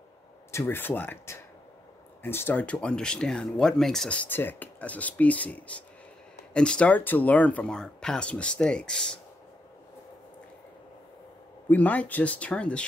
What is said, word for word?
to reflect and start to understand what makes us tick as a species and start to learn from our past mistakes, we might just turn this